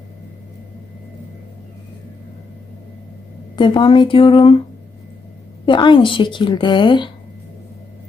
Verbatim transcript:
Devam ediyorum ve aynı şekilde